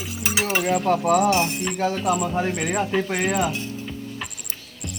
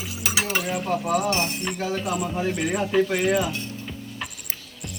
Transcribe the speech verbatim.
ਕੀ ਹੋ ਗਿਆ ਪਾਪਾ? ਕੀ ਗੱਲ? ਕੰਮ ਸਾਰੇ ਮੇਰੇ ਹੱਥੇ ਪਏ ਆ।